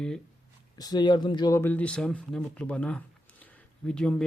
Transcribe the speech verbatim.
Size yardımcı olabildiysem ne mutlu bana. Videomu